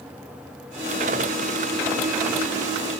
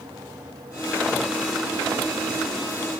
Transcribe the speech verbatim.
(no speech)